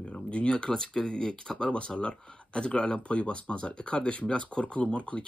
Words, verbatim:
Dünya klasikleri diye kitaplara basarlar. Edgar Allan Poe'yu basmazlar. E kardeşim biraz korkulu morkulu